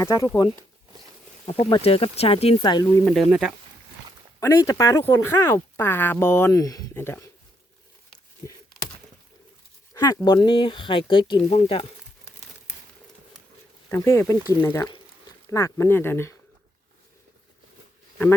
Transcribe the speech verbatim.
เจ้าทุกคนพบมาเจอกับชาจีนสายลุยเหมือนเดิมนะเจ้าวันนี้จะพาทุกคนข้าวป่าบอนนะเจ้าหักบอนนี่ใครเคยกินพ้องเจ้าทางเพ่เป็นกินนะเจ้าลากมันเนี่ยเจ้านะ